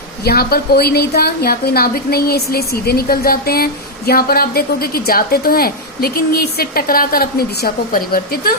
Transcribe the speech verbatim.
यहाँ पर कोई नहीं था, यहाँ कोई नाविक नहीं है, इसलिए सीधे निकल जाते हैं। यहाँ पर आप देखोगे कि जाते तो हैं लेकिन ये इससे टकरा कर अपनी दिशा को परिवर्तित